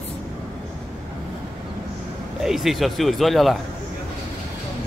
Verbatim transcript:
É isso aí, senhoras e senhores, olha lá.